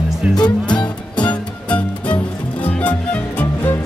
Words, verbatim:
(no speech)